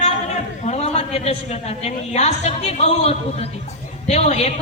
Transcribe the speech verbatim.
ભણવામાં તેજસ્વી હતા. તેની યાદશક્તિ બહુ અદભુત હતી. તેઓ એક